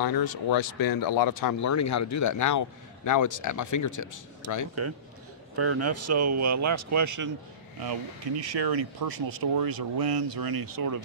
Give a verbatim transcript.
designers, or I spend a lot of time learning how to do that. Now, now it's at my fingertips, right? Okay, fair enough. So uh, last question, uh, can you share any personal stories or wins or any sort of